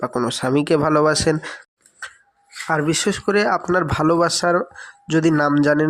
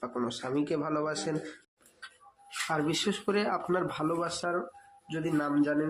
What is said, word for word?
বা কোনো স্বামীকে ভালোবাসেন। আর বিশেষ করে আপনার ভালোবাসার যদি নাম জানেন